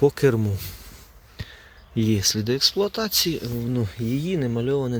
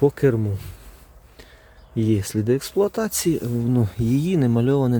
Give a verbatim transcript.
по керму. Є сліди експлуатації, але воно її не мальоване